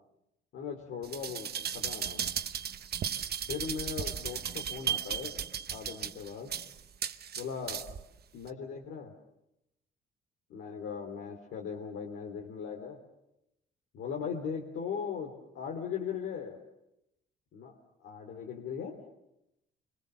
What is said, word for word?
मैंने छोड़ दो, अब पता है। फिर मेरे दोस्त का फ़ोन आता है आधे घंटे बाद, बोला मैच देख रहा है? मैंने कहा मैच क्या देखूं भाई, मैच देखने लायक है? बोला भाई देख तो, आठ विकेट गिर गए ना। आठ विकेट गिर गए?